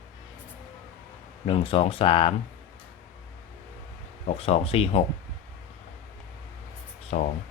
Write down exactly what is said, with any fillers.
หนึ่งสองสามหกสองสี่หกสอง